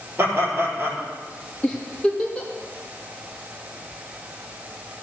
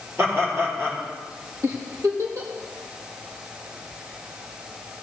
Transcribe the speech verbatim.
(no speech)